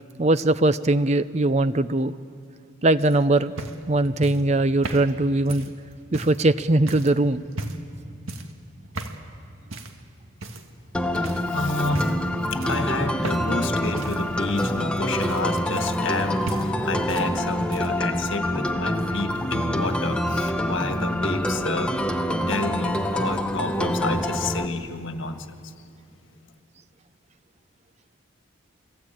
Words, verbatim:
what's the first thing you, you want to do, like the number one thing uh, you turn to even before checking into the room? I had uh, go straight to the beach, no question asked, just have my bag somewhere and sit with my feet in water while the waves uh, tell me what problems are just silly human nonsense.